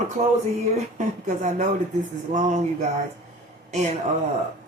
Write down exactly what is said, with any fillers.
close it here because I know that this is long, you guys. And uh,